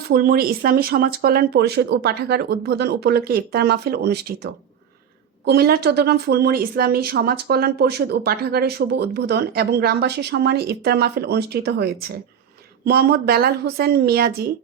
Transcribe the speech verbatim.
ফুলমুড়ি ইসলামী সমাজ কল্যাণ পরিষদ ও পাঠাগার উদ্বোধন উপলক্ষে ইফতার মাহফিল অনুষ্ঠিত। কুমিল্লার চট্টগ্রাম ফুলমুড়ি ইসলামী সমাজ কল্যাণ পরিষদ ও পাঠাগারের শুভ উদ্বোধন এবং গ্রামবাসীর সম্মানে ইফতার মাহফিল অনুষ্ঠিত হয়েছে। মোহাম্মদ বেলাল হোসেন মিয়াজি